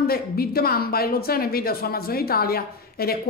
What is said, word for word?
Bitman by lo Zaino Video su Amazon Italia ed è